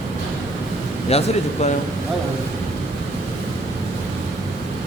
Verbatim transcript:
야스리 줄까요? 아니, 아니.